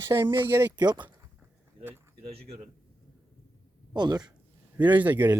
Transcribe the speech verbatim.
Aşağı inmeye gerek yok. Viraj, virajı görelim. Olur. Virajı da görelim.